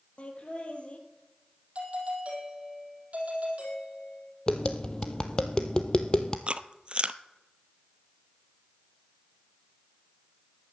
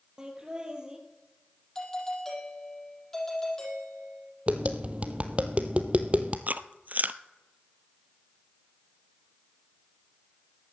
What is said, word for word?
Micro easy.